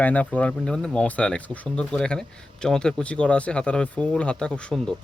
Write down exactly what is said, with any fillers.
China floral প্রিন্টের মধ্যে moms Alex, খুব সুন্দর করে এখানে চমৎকার কুচি করা আছে। হাতার হবে ফুল হাতা, খুব সুন্দর।